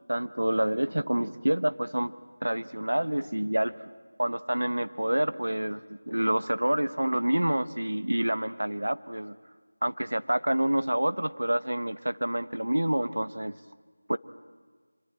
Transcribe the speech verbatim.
tanto la derecha como izquierda pues son tradicionales y ya al- cuando están en el poder pues los errores son los mismos y, y la mentalidad pues aunque se atacan unos a otros pero hacen exactamente lo mismo, entonces pues